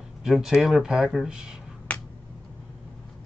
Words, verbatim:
Jim Taylor, Packers.